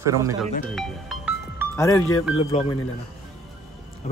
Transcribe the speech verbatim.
फिर हम निकलते हैं। अरे ये ब्लॉग में नहीं लेना।